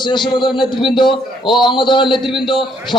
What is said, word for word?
নেতৃবৃন্দ ও অঙ্গদলের নেতৃবৃন্দ